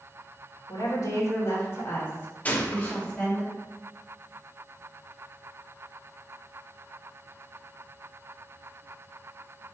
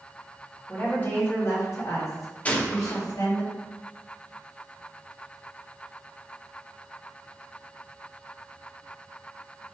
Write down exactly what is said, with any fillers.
Whatever days are left to us, we shall spend with